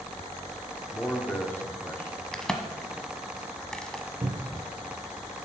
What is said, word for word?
More bears to fetch.